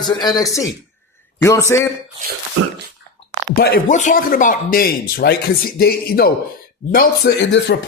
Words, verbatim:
in N X T. You know what I'm saying? But if we're talking about names, right? Because they, you know, Meltzer in this report